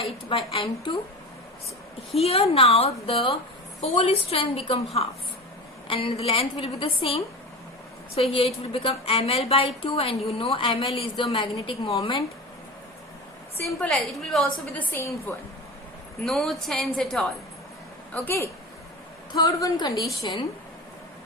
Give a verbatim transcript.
it by m two. So here now the pole strength become half and the length will be the same. So here it will become ml by two, and you know ml is the magnetic moment. Simple as it will also be the same one. No change at all. Okay. Third one condition.